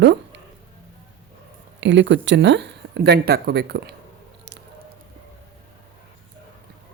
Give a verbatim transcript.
ಇಲ್ಲಿ ಕುಚ್ಚನ್ನು ಗಂಟು ಹಾಕ್ಕೋಬೇಕು.